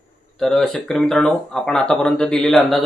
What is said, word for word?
तर शेतकरी मित्रांनो, आपण आतापर्यंत दिलेल्या अंदाज